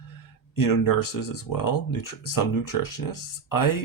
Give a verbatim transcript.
you know, nurses as well, nutri- some nutritionists. I